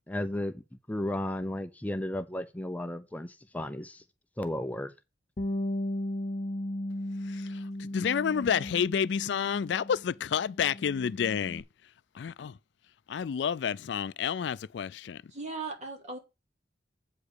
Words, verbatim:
as it grew on, like he ended up liking a lot of Gwen Stefani's solo work. Does anyone remember that Hey Baby song? That was the cut back in the day. I, oh, I love that song. Elle has a question. Yeah, I'll, I'll